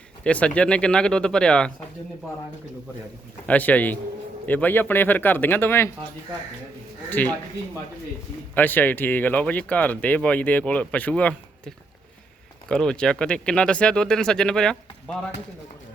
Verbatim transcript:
ਤੇ ਸੱਜਰ ਨੇ ਕਿੰਨਾ ਕੁ ਦੁੱਧ ਭਰਿਆ? ਸੱਜਰ ਨੇ ਬਾਰਾਂ ਕਿਲੋ ਭਰਿਆ ਜੀ। ਅੱਛਾ ਜੀ। ਇਹ ਬਾਈ ਆਪਣੇ ਫਿਰ ਘਰ ਦੀਆਂ ਦੋਵੇਂ? ਹਾਂਜੀ ਘਰ ਦੀਆਂ ਜੀ। ਠੀਕ। ਮੱਝ ਦੀ ਮੱਝ ਵੇਚੀ। ਅੱਛਾ ਜੀ ਠੀਕ ਹੈ। ਲਓ ਭਾਜੀ ਘਰ ਦੇ ਬਾਈ ਦੇ ਕੋਲ ਪਸ਼ੂ ਆ ਤੇ ਕਰੋ ਚੈੱਕ। ਤੇ ਕਿੰਨਾ ਦੱਸਿਆ ਦੁੱਧ ਨੇ ਸੱਜਰ ਨੇ ਭਰਿਆ? ਬਾਰਾਂ ਕਿਲੋ ਭਰਿਆ।